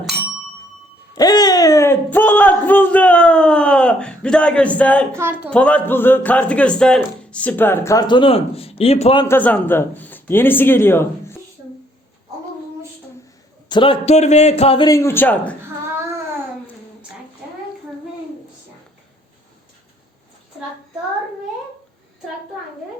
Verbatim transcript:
Evet, Polat buldu. Bir daha göster. Karton. Polat buldu. Kartı göster. Süper. Kartonun. İyi puan kazandı. Yenisi geliyor. Onu bulmuştum. Traktör ve kahverengi uçak. Ha, traktör ve kahverengi uçak. Traktör ve traktör hangi renk?